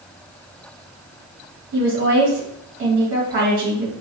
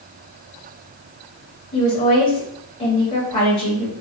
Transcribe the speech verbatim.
He was always a Negro prodigy who